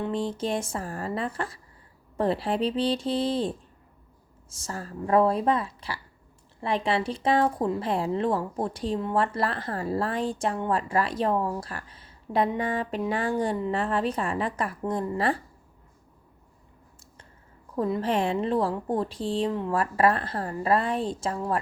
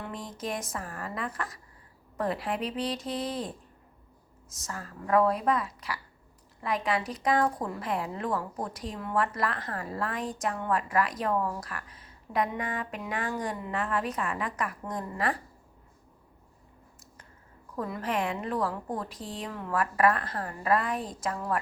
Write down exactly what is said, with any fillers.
มีเกสานะคะเปิดให้พี่ๆที่สามร้อยบาทค่ะรายการที่เก้าขุนแผนหลวงปู่ทิมวัดละหารไร่จังหวัดระยองค่ะด้านหน้าเป็นหน้าเงินนะคะพี่ขาหน้ากากเงินนะขุนแผนหลวงปู่ทิมวัดระหารไร่จังหวัด